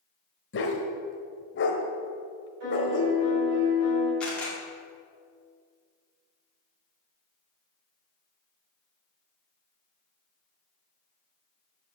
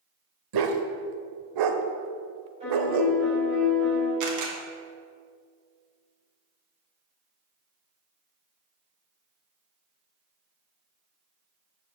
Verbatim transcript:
(no speech)